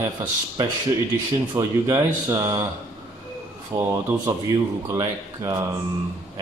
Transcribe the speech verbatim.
I have a special edition for you guys, uh, for those of you who collect um,